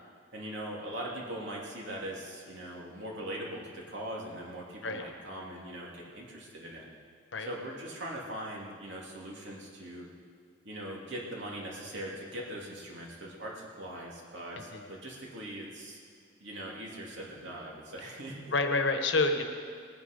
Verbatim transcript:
And you know, a lot of people might see that as, you know, more relatable to the cause, and then more people Right. might come and, you know, get interested in it. Right. So we're just trying to find, you know, solutions to, you know, get the money necessary to get those instruments, those art supplies, but Mhm. logistically it's, you know, easier said than done, I would say. Right, right, right. So,